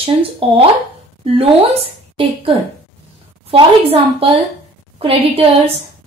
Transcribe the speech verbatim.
or loans taken. For example, creditors,